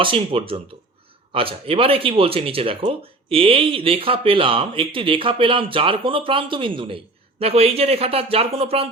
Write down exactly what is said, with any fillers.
অসীম পর্যন্ত। আচ্ছা, এবারে কি বলছে নিচে দেখো, এই রেখা পেলাম, একটি রেখা পেলাম যার কোনো প্রান্তবিন্দু নেই। দেখো এই যে রেখাটা, যার কোনো প্রান্ত